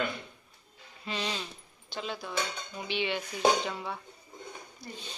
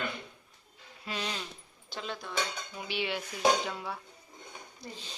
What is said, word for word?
હમ ચલો તો હવે હું બી બેસું છું જમવા.